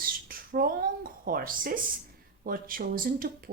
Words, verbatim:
strong horses were chosen to